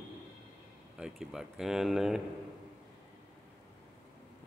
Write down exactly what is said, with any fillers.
Ai que bacana.